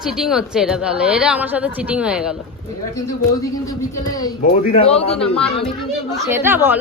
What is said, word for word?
Cheating হচ্ছে এটা, তাহলে এটা আমার সাথে চিটিং হয়ে গেল। কিন্তু বৌদি কিন্তু বিকেলে বৌদি না, সেটা বল।